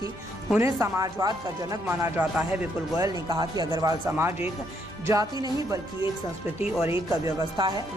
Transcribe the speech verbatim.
उन्हें समाजवाद का जनक माना जाता है। विपुल गोयल ने कहा कि अग्रवाल समाज एक जाति नहीं बल्कि एक संस्कृति और एक व्यवस्था है।